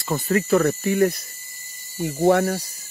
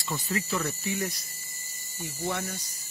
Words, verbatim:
constrictor reptiles, iguanas,